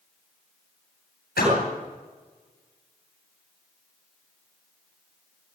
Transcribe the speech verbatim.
(no speech)